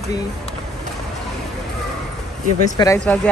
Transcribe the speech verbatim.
E eu vou esperar esvaziar.